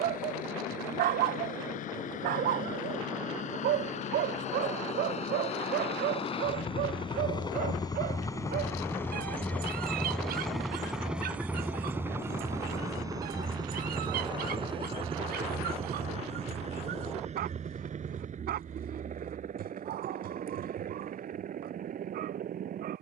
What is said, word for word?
(no speech)